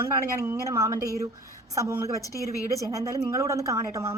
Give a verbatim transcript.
അതുകൊണ്ടാണ് ഞാൻ ഇങ്ങനെ മാമൻ്റെ ഈ ഒരു സംഭവങ്ങൾക്ക് വെച്ചിട്ട് ഈ ഒരു വീഡിയോ ചെയ്യണം. എന്തായാലും നിങ്ങളോട് ഒന്ന് കാണട്ടോ മാമ